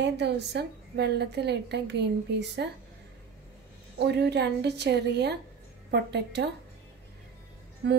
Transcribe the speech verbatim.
ദിവസം വെള്ളത്തിലിട്ട green peas, ഒരു രണ്ട് ചെറിയ പൊട്ടറ്റോ,